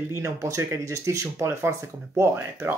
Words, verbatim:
Lina un po' cerca di gestirsi un po' le forze come può, eh, però